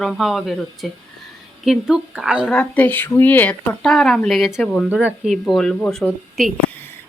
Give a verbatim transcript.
গরম হাওয়া বেরোচ্ছে, কিন্তু কাল রাতে শুয়ে এতটা আরাম লেগেছে বন্ধুরা কি বলবো। সত্যি